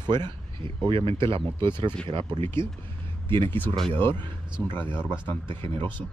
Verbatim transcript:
fuera. Eh, obviamente la moto es refrigerada por líquido. Tiene aquí su radiador. Es un radiador bastante generoso.